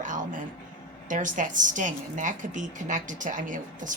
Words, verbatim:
element, there's that sting, and that could be connected to, I mean, this